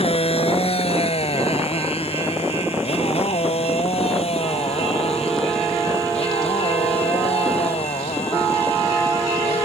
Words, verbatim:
(no speech)